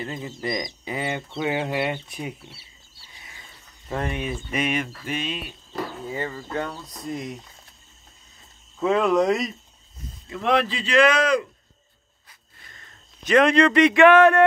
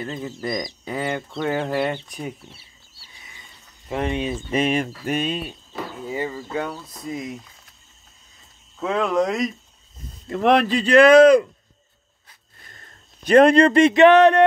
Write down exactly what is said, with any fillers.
that Aqua have chicken. Funniest damn thing you ever gonna see. Quilly, come on, Jojo. Junior, be got it.